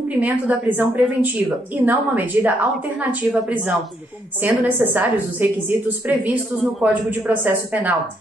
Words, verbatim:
cumprimento da prisão preventiva e não uma medida alternativa à prisão, sendo necessários os requisitos previstos no Código de Processo Penal,